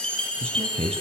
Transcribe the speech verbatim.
Just in case.